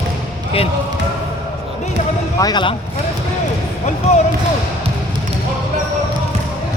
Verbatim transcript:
Ken. Okay ka lang? All four, all four.